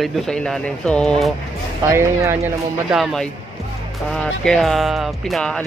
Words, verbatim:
doon sa ilalim. So ayaw nga niya naman madamay at kaya pinaalis